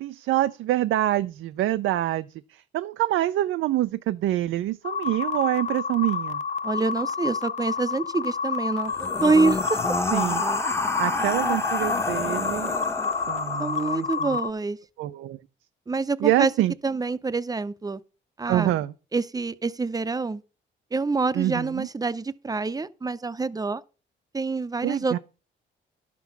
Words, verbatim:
Pixote, verdade, verdade. Eu nunca mais ouvi uma música dele. Ele sumiu ou é impressão minha? Olha, eu não sei, eu só conheço as antigas também, eu não acompanho. Sim, aquelas antigas dele são São muito muito, muito boas. boas. Mas eu E confesso que assim também, por exemplo, ah, Aham. esse esse verão, eu moro já numa Uhum. cidade de praia, mas ao redor tem Que vários outros legal.